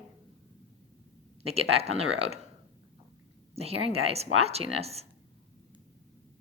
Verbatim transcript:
They get back on the road. The hearing guy's watching this.